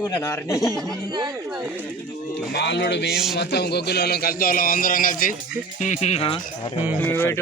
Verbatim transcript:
మాల్లుడు మేము మొత్తం గొగ్గుల వాళ్ళం కలిసి వాళ్ళం అందరం కలిసి